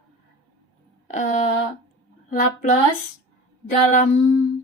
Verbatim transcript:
uh, Laplace dalam